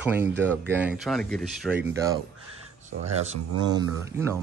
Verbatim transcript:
cleaned up, gang. Trying to get it straightened out. So I have some room to, you know,